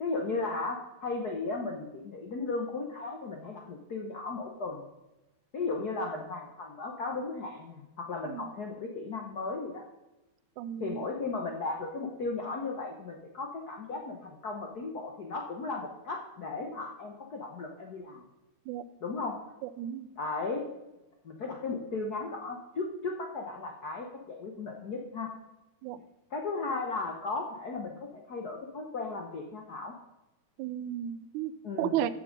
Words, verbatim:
Ví dụ như là thay vì mình chỉ nghĩ đến lương cuối tháng thì mình hãy đặt mục tiêu nhỏ mỗi tuần. Ví dụ như là mình hoàn thành báo cáo đúng hạn, hoặc là mình học thêm một cái kỹ năng mới gì đó. Thì mỗi khi mà mình đạt được cái mục tiêu nhỏ như vậy thì mình sẽ có cái cảm giác mình thành công và tiến bộ, thì nó cũng là một cách để mà em có cái động lực em đi làm. Yeah. Đúng không? Yeah. Đấy, mình phải đặt cái mục tiêu ngắn nhỏ trước trước mắt là đã là cái cách giải quyết vấn đề thứ nhất ha. Yeah. Cái thứ hai là có thể là mình có thể thay đổi cái thói quen làm việc nha Thảo. Mm. Ừ. Okay.